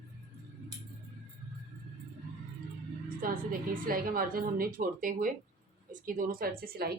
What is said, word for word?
इस तरह से देखिए सिलाई का मार्जिन हमने छोड़ते हुए इसकी दोनों साइड से सिलाई